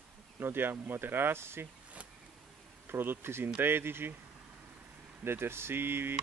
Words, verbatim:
notiamo materassi, prodotti sintetici, detersivi,